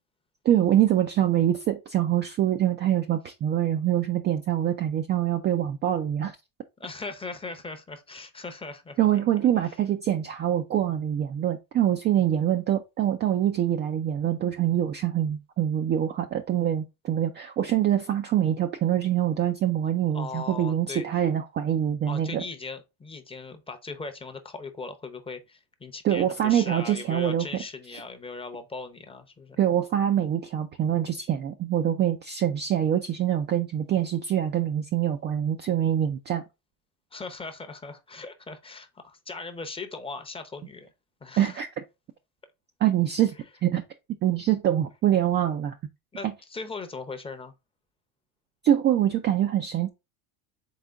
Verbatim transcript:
对，我你怎么知道每一次小红书就是它有什么评论，然后有什么点赞，我都感觉像我要被网暴了一样，然后我会立马开始检查我过往的言论，但我最近言论都，但我但我一直以来的言论都是很友善、很很友好的，对不对？怎么的？我甚至在发出每一条评论之前，我都要先模拟一下会不会哦，引起对，他人的怀疑的哦，就你那个。已经你已经把最坏情况都考虑过了，会不会引起对，别人的我发那不适啊？有没条之前，有人要针我都会。实你啊？有没有人要网暴你啊？是不是？对，我发每一条评论之前，我都会审视啊，尤其是那种跟什么电视剧啊、跟明星有关的，最容易引战。啊，家人们谁懂啊？下头女。啊，你是你是懂互联网的。那哎，最后是怎么回事呢？最后我就感觉很神